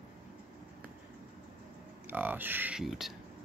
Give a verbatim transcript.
Ah, shoot.